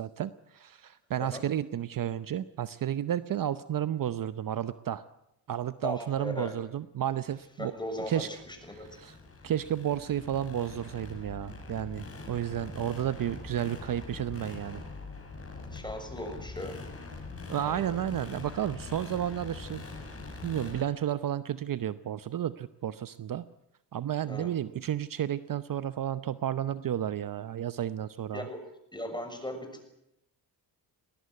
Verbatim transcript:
zaten. Ben askere gittim iki ay önce. Askere giderken altınlarımı bozdurdum Aralık'ta. Aralık'ta Ah altınlarımı be. bozdurdum. Maalesef Ben de o zamanlar keşke çıkmıştım, evet. keşke borsayı falan bozdursaydım ya. Yani o yüzden orada da bir güzel bir kayıp yaşadım ben yani. Şanssız olmuş ya. Ha, Aynen aynen. Ya bakalım son zamanlarda işte bilmiyorum bilançolar falan kötü geliyor borsada da Türk borsasında. Ama yani ne Ha. bileyim üçüncü çeyrekten sonra falan toparlanır diyorlar ya yaz ayından Ya sonra. yabancılar bir tık